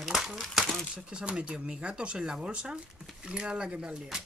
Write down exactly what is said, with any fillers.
Esto. Vamos, es que se han metido mis gatos en la bolsa. Mira la que me han liado.